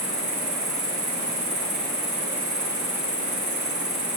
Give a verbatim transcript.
(no speech)